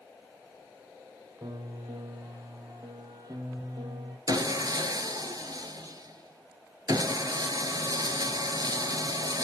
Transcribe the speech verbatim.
(no speech)